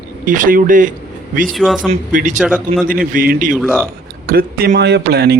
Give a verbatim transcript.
ഇഷയുടെ വിശ്വാസം പിടിച്ചടക്കുന്നതിന് വേണ്ടിയുള്ള കൃത്യമായ പ്ലാനിങ്